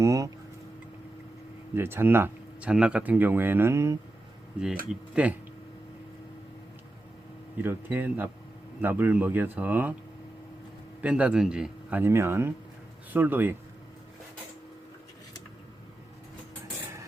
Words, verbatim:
이제 잔납, 잔납 같은 경우에는 이제 입대 이렇게 납, 납을 먹여서 뺀다든지 아니면 솔도입